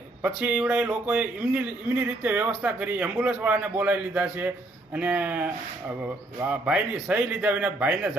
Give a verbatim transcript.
પછી એવડા લોકોએ એમની એમની રીતે વ્યવસ્થા કરી, એમ્બ્યુલન્સવાળાને બોલાવી લીધા છે અને ભાઈની સહી લીધા વિના ભાઈને